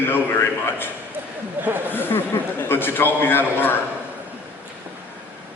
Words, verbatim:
know very much, but you taught me how to learn.